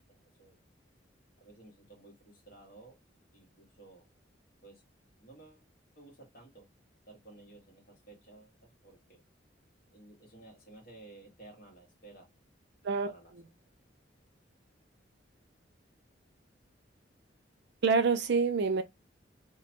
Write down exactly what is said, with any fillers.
Entonces, a veces me siento muy frustrado, incluso, pues, no me me gusta tanto estar con ellos en esas fechas porque eh, es una, se me hace eterna la espera Claro. para las... Claro, sí, me